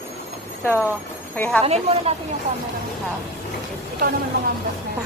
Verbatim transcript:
So, we have Anin to... muna natin yung camera. Ah. Ikaw naman mga ambas na.